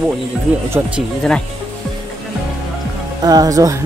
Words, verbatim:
bộ những dữ liệu chuẩn chỉ như thế này. À, rồi